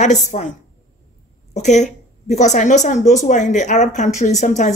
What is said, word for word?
That is fine. Okay? Because I know some of those who are in the Arab countries, sometimes